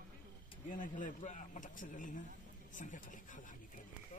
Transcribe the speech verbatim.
गेना खेलाइ पुरा पटक से गर्लिन संख्या खाली खाला हामी